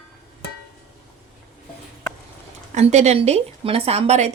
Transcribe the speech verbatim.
అంతేనండి మన సాంబార్ అయితే